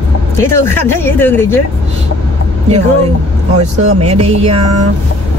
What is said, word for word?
Dễ thương, Khanh thấy dễ thương thì chứ. Như hồi, hồi xưa mẹ đi uh,